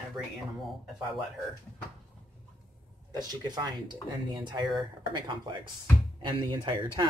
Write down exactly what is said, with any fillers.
every animal if I let her that she could find in the entire apartment complex and the entire town.